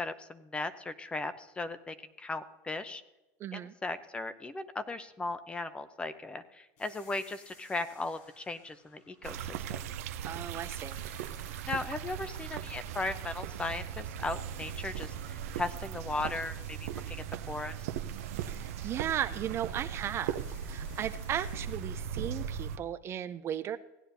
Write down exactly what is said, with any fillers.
set up some nets or traps so that they can count fish, Hmm. insects, or even other small animals, like uh, as a way just to track all of the changes in the ecosystem. Oh, I see. Now, have you ever seen any environmental scientists out in nature just testing the water, maybe looking at the forest? Yeah, you know, I have. I've actually seen people in wader